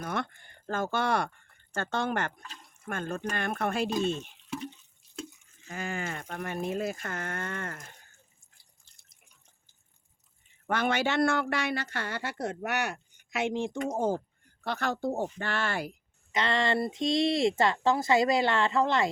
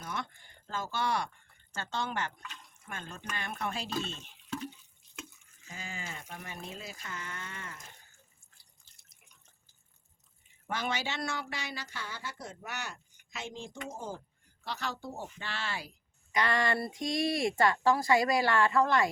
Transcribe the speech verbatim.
เนาะเราก็จะต้องแบบหมั่นรดน้ำเขาให้ดีอ่าประมาณนี้เลยค่ะวางไว้ด้านนอกได้นะคะถ้าเกิดว่าใครมีตู้อบก็เข้าตู้อบได้การที่จะต้องใช้เวลาเท่าไหร่